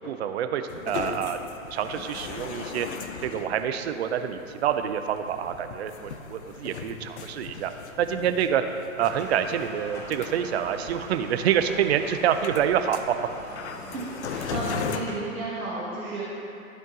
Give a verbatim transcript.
部分，我也会呃呃尝试去使用一些这个我还没试过，但是你提到的这些方法啊，感觉我我我自己也可以尝试一下。那今天这个呃很感谢你的这个分享啊，希望你的这个睡眠质量越来越好。